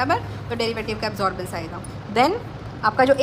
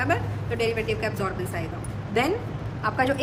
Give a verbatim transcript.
बराबर, तो डेरिवेटिव का एब्जॉर्बेंस आएगा। देन आपका जो